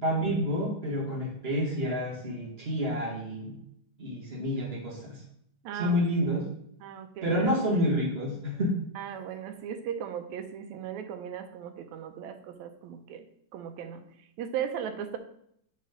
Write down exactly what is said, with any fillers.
Pan Bimbo, pero con especias y chía y, y semillas de cosas. Son Ah, muy lindos, ah, ok, pero no son muy ricos. ah, bueno, sí, es que como que sí, si no le combinas como que con otras cosas, como que, como que no. ¿Y ustedes a la tostada?